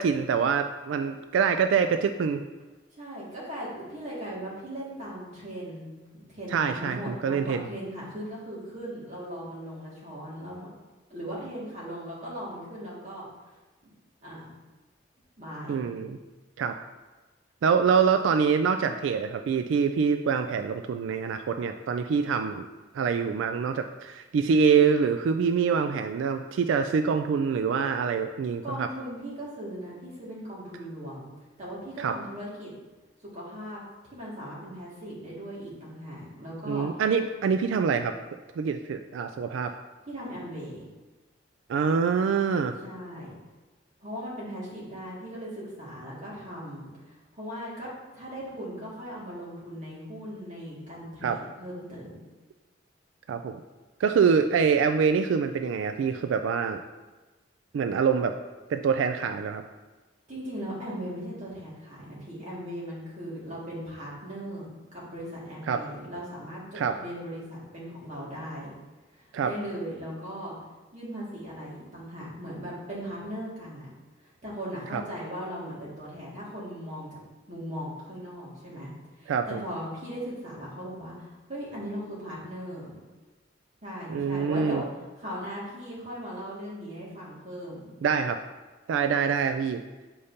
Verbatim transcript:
ชินแต่ว่ามันก็ได้ก็ได้กระชึกนึงใช่ก็กลายพี่เลยกลายว่าพี่เล่นตามเทรนเทรนใช่ใช่ผมก็เล่นเทรนเทรนขาขึ้นก็คือขึ้นเรารอมันลงมาช้อนแล้วหรือว่าเทรนขาลงแล้วก็รอมันขึ้นแล้วก็อ่าบายอืมครับแล้วแล้วแล้วตอนนี้นอกจากเทรดครับพี่ที่พี่วางแผนลงทุนในอนาคตเนี่ยตอนนี้พี่ทำอะไรอยู่บ้างนอกจาก ดี ซี เอ หรือคือพี่มีวางแผนที่จะซื้อกองทุนหรือว่าอะไรนี้กองครับทุนพี่ก็ซื้อนะพี่ซื้อเป็นกองทุนรวมแต่ว่าพี่ก็ทำธุรกิจสุขภาพที่มันสามารถเป็นแพสซีฟได้ด้วยอีกต่างหากแล้วก็อันนี้อันนี้พี่ทำอะไรครับธุรกิจสุขภาพพี่ทำแอมเวย์อ่าใช่เพราะว่ามันเป็นแพสซีฟได้พี่ก็เลยศึกษาแล้วก็ทำเพราะว่าก็ถ้าได้ทุนก็ค่อยเอามาลงทุนในหุ้นในการเทรดเพิ่มเติมครับผมก็คือไอแอมเวย์นี่คือมันเป็นยังไงอะพี่คือแบบว่าเหมือนอารมณ์แบบเป็นตัวแทนขายแล้วครับจริงๆแล้วแอมเวย์ไม่ใช่ตัวแทนขายนะพี่แอมเวย์มันคือเราเป็นพาร์ทเนอร์กับบริษัทแอมเวย์เราสามารถจดทะเบียนบริษัทเป็นของเราได้ได้เลยแล้วก็ยื่นภาษีอะไรต่างหากเหมือนแบบเป็นพาร์ทเนอร์กันนะแต่คนอะเข้าใจว่าเราเป็นตัวแทนถ้าคนมองจากมุมมองข้างนอกใช่ไหมแต่พอพี่ได้ศึกษาแล้วเขาบอกว่าเฮ้ยอันนี้เราคือพาร์ทเนอร์ใช่ใช่ว่าเดี๋ยวคราวหน้าพี่ค่อยมาเล่าเรื่องนี้ให้ฟังเพิ่มได้ครับได้ได้ได้พี่